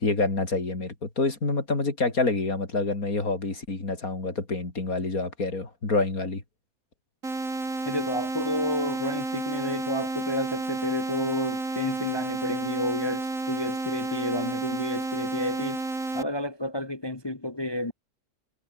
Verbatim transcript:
ये करना चाहिए मेरे को। तो इसमें मतलब मुझे क्या क्या लगेगा, मतलब अगर मैं ये हॉबी सीखना चाहूँगा तो पेंटिंग वाली जो आप कह रहे हो, ड्राइंग वाली। ये देखो, आपको तो ड्राइंग सीखने गए तो आपको पहले सबसे पहले तो पेंसिल लानी पड़ेगी, हो गया टू बी एच की रहती है, बाद में टू बी एच की रहती है, ऐसी अलग अलग प्रकार की पेंसिल होती है।